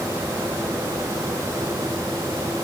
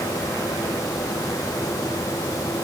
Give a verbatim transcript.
(no speech)